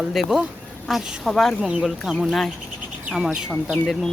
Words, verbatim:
দেব আর সবার মঙ্গল কামনায় আমার সন্তানদের